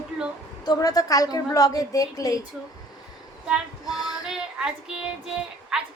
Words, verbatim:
উঠলো, তোমরা তো কালকের ব্লগে দেখলেইছো। তারপরে আজকে যে আজ